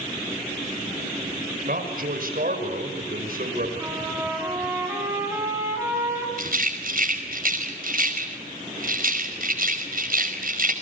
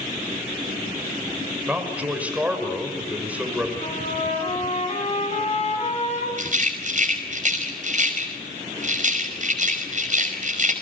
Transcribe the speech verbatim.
Mountain Joy Scarborough is a rep-